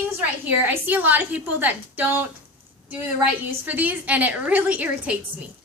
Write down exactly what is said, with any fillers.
things right here. I see a lot of people that don't do the right use for these, and it really irritates me.